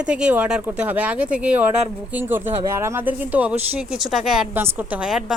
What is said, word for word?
থেকেই অর্ডার করতে হবে, আগে থেকেই অর্ডার বুকিং করতে হবে। আর আমাদের কিন্তু অবশ্যই কিছু টাকা অ্যাডভান্স করতে হয়। অ্যাডভান্স